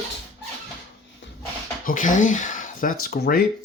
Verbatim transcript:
Okay, that's great.